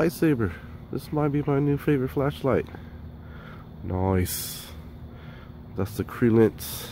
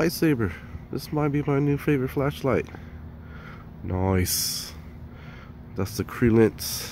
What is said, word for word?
Lightsaber. This might be my new favorite flashlight. Nice. That's the Krylint